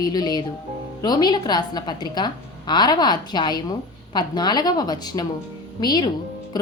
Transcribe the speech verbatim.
వీలు లేదు. రోమీలకు రాసిన పత్రిక ఆరవ అధ్యాయము పద్నాలుగవ వచనము, మీరు